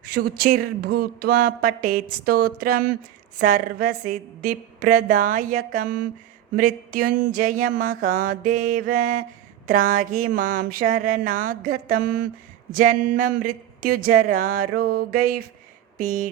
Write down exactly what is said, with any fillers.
शुचिर्भूत्वा पठेत् स्तोत्रं सर्वसिद्धिप्रदायकं मृत्युञ्जय महादेव त्राहि मां शरणागतं जन्म मृत्युजरारोगैः पीड